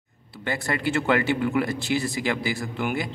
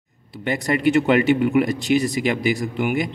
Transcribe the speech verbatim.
तो back side की जो क्वालिटी बिल्कुल अच्छी है, जैसे कि आप देख सकते होंगे।